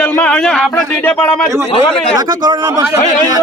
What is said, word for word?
આપણે દેડિયાપાડામાં